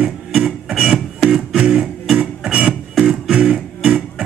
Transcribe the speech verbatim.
(no speech)